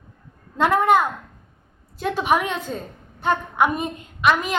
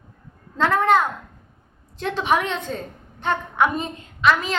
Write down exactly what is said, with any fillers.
না না madam chair তো ভালোই আছে, থাক আমি আমি